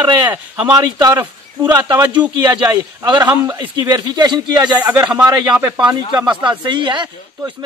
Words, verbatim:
रहे हैं, हमारी तरफ पूरा तवज्जो किया जाए। अगर हम इसकी वेरिफिकेशन किया जाए, अगर हमारे यहाँ पे पानी का मसला सही है तो इसमें